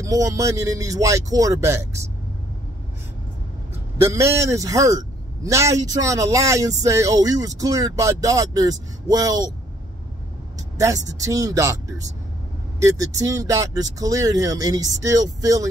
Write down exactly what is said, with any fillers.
more money than these white quarterbacks. The man is hurt. Now he trying to lie and say, oh, he was cleared by doctors. Well, that's the team doctors. If the team doctors cleared him and he's still feeling